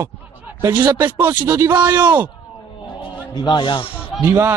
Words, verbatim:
Per Giuseppe Esposito Di Vaio! Di Vaia. Di Vaia.